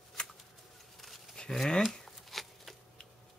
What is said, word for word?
Okay.